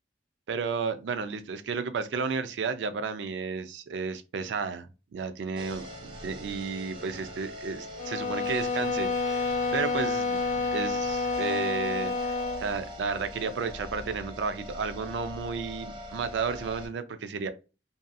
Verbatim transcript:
Pero bueno, listo. Es que lo que pasa es que la universidad ya para mí es, es pesada. Ya tiene. eh, Y pues este es- se supone que descanse. Pero pues es. eh, o sea, la verdad quería aprovechar para tener un trabajito. Algo no muy matador, si me voy a entender, porque sería